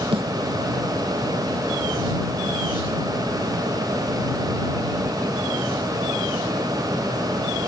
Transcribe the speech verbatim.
(no speech)